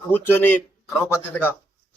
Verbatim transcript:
కూర్చొని క్రమ పద్ధతిగా